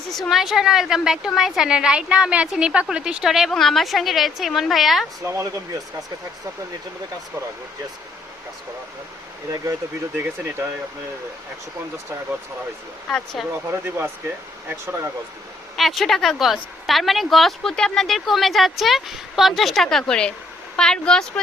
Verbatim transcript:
সুমাই শারনা, welcome back to my channel. Right now আমি আছি নিপা কুলতি স্টোরে এবং আমার সঙ্গে রয়েছে ইমন ভাইয়া। আসসালামু আলাইকুম ভিউয়ার্স, আজকে থাকছে আপনার নেটের মধ্যে কাজ করা গর্জিয়াস কাজ করা। আপনার এর আগে হয়তো ভিডিও দেখেছেন, এটা আপনার একশো পঞ্চাশ টাকা গজ ছাড়া হয়েছিল। আচ্ছা, এর অফারে দিব আজকে একশো টাকা গজ দিব। একশো টাকা গজ, তার মানে গজ প্রতি আপনাদের কমে যাচ্ছে পঞ্চাশ টাকা করে পার গজ।